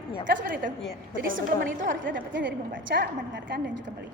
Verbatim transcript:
Ya, kan seperti itu. Ya, jadi betul, suplemen betul. Itu harus kita dapatkan dari membaca, mendengarkan dan juga melihat.